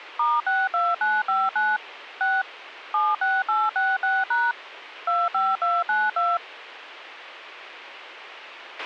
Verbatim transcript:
(no speech)